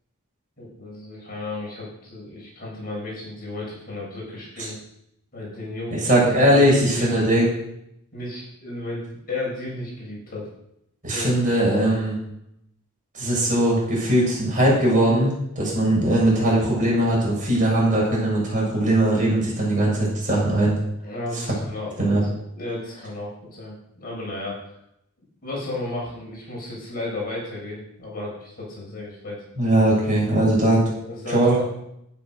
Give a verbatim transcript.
Also, keine Ahnung, ich hatte, ich kannte mal ein Mädchen, sie wollte von der Brücke springen, weil den Ich Jungen sag ehrlich, ich finde Ding, nicht, weil er sie nicht geliebt hat. ich So, finde, ähm, das ist so gefühlt ein Hype geworden, dass man äh, mentale Probleme hat und viele haben gar keine mentalen Probleme, reden sich dann die ganze Zeit die Sachen ein. ja, Das das fuckt kann auch, dann ab. ja, das kann auch gut sein. Aber naja, was soll man machen? Ich muss jetzt leider weitergehen, aber hat mich trotzdem sehr gefreut. Ja, okay, also dann, Bis dann, ciao. ciao.